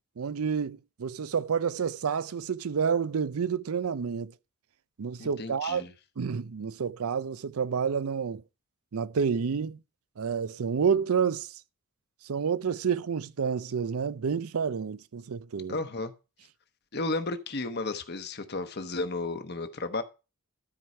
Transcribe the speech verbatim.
onde você só pode acessar se você tiver o devido treinamento. No seu caso, Entendi. no seu caso, você trabalha no, na T I, é, são outras, são outras circunstâncias, né? Bem diferentes, com certeza. Aham. Eu lembro que uma das coisas que eu estava fazendo no meu trabalho